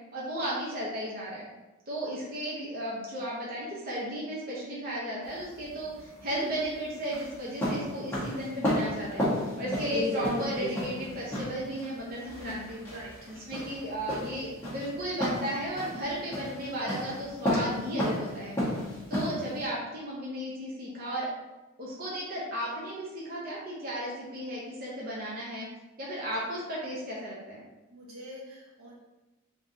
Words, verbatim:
और वो आगे चलता ही जा रहा है। तो इसके रि अ, जो आप बता रही हैं कि सर्दी में स्पेशली खाया जाता है, उसके तो हेल्थ बेनिफिट्स है जिस वज़ह से इसको इस सीज़न पे बनाया जाता है। और इसके प्रॉपर एग्ज़ैक्टली। डेडिकेटेड फेस्टिवल भी है मकर संक्रांति, राइट। जिसमें कि अ, ये बिल्कुल बनता है और घर पे बनने वाला का तो स्वाद ही अलग होता है। तो जब भी आपकी मम्मी ने ये चीज़ सीखा और उसको देखकर आपने भी सीखा क्या कि क्या रेसिपी है, किस तरह से बनाना है या फिर आपको उसका टेस्ट कैसा लगता है? मुझे ऑन